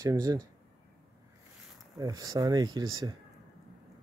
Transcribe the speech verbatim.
Bahçemizin efsane ikilisi.